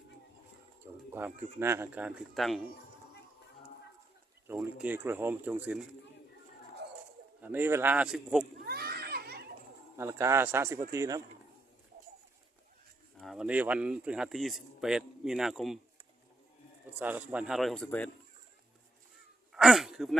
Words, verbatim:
ชมความคืบหน้าการติดตั้งโรงลิเกกล้วยหอมจงศิลป์อันนี้เวลาสิบหกนาฬิกาสามสิบนาทีนะครับวันนี้วันพฤหัสที่ยี่สิบแปดมีนาคมพุทธศักราชสองพันห้าร้อยหกสิบแปดคืบหน้า